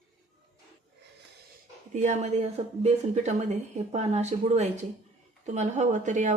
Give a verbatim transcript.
यामध्ये असं बेसन पिठामध्ये हे पानं अशी बुडवायचे. तुम्हाला हवं तर या